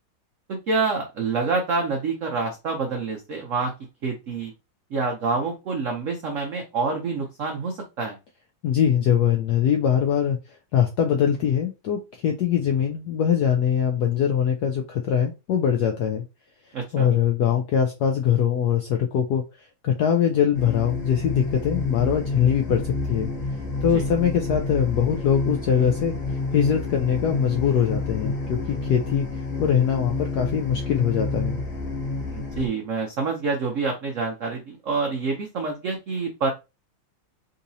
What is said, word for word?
तो क्या लगातार नदी का रास्ता बदलने से वहाँ की खेती या गाँवों को लंबे समय में और भी नुकसान हो सकता है? जी, जब नदी बार-बार रास्ता बदलती है, तो खेती की ज़मीन बह जाने या बंजर होने का जो खतरा है, वो बढ़ जाता है। अच्छा। और गाँव के आसपास घरों और सड़कों को कटाव या जल भराव जैसी दिक्कतें बार-बार झेलनी भी पड़ सकती है। तो जी। समय के साथ बहुत लोग उस जगह से हिजरत करने का मजबूर हो जाते हैं, क्योंकि खेती और रहना वहाँ पर काफ़ी मुश्किल हो जाता है। जी, मैं समझ गया जो भी आपने जानकारी दी और ये भी समझ गया कि प